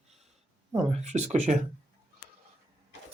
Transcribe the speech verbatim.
ale wszystko się